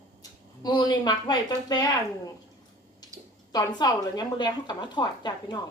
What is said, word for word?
หมูนี่หมักไว้ตั้งแต่อันตอนเช้าแล้วเนี่ยมื้อแลงเฮากลับมาทอดจ้ะพี่น้อง